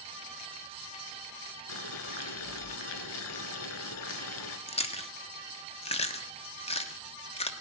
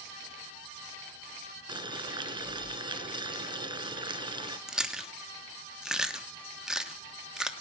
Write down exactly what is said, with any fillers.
(no speech)